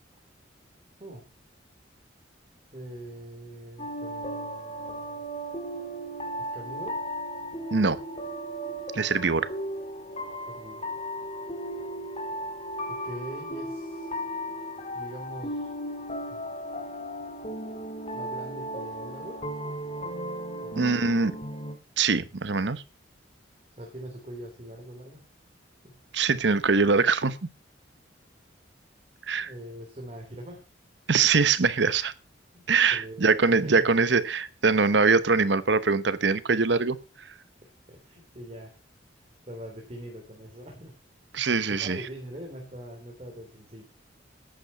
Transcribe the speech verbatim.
を、えーと、¿es carnívoro? No, es herbívoro. Ok, es, digamos, más grande que un adulto. Mm, sí, más o menos. O sea, tiene su cuello así largo, largo. Sí, tiene el cuello largo. Eh, ¿es una jirafa? Sí, es una jirafa. Eh, Ya con, e- ya con ese, ya no, no había otro animal para preguntar, ¿tiene el cuello largo? Sí, ya estaba definido con eso. Sí, sí, Estaba sí. difícil, ¿eh? No estaba, no estaba tan sencillo.